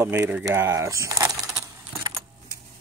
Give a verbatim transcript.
Millimeter guys.